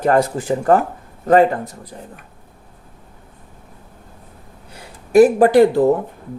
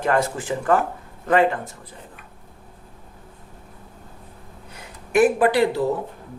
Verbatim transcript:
क्या इस क्वेश्चन का राइट आंसर हो जाएगा। एक बटे दो